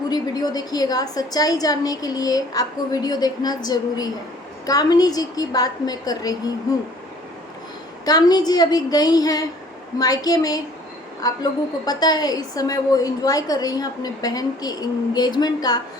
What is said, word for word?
पूरी वीडियो देखिएगा, सच्चाई जानने के लिए आपको वीडियो देखना ज़रूरी है। कामिनी जी की बात मैं कर रही हूँ। कामिनी जी अभी गई हैं मायके में, आप लोगों को पता है इस समय वो एंजॉय कर रही हैं अपने बहन की एंगेजमेंट का।